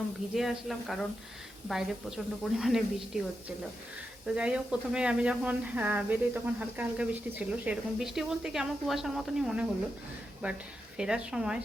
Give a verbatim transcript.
ভিজে আসলাম কারণ বাইরে প্রচণ্ড পরিমাণে বৃষ্টি হচ্ছিল। তো যাই হোক, প্রথমে আমি যখন বেরোই তখন হালকা হালকা বৃষ্টি ছিল, সেরকম বৃষ্টি বলতে কি আমার কুয়াশার মতনই মনে হলো, বাট ফেরার সময়